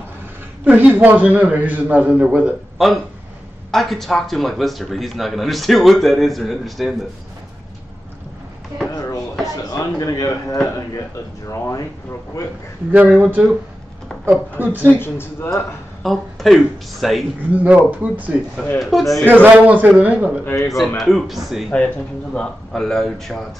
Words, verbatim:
No, he wasn't in there. He's just not in there with it. Um, I could talk to him like Lister, but he's not going to understand what that is or understand that. So I'm going to go ahead and get a drawing real quick. You got me one too? A pootsie? Attention to that. Oh, poopsie. No, pootsie. Because I don't want to say the name of it. There you go, Matt. Poopsie. Pay attention to that. Hello, chat.